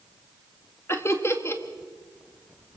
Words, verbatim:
(no speech)